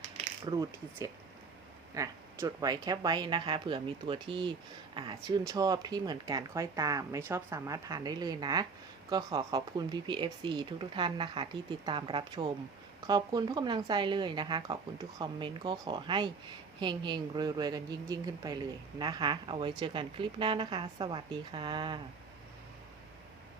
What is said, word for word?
รูทที่เจ็ดนะจดไว้แคปไว้นะคะเผื่อมีตัวที่อ่าชื่นชอบที่เหมือนกันค่อยตามไม่ชอบสามารถผ่านได้เลยนะก็ขอขอบคุณพี่ พี เอฟ ซี ทุกทุกท่านนะคะที่ติดตามรับชมขอบคุณทุกกำลังใจเลยนะคะขอบคุณทุกคอมเมนต์ก็ขอให้เฮงเฮงรวยๆกันยิ่งยิ่งขึ้นไปเลยนะคะเอาไว้เจอกันคลิปหน้านะคะสวัสดีค่ะ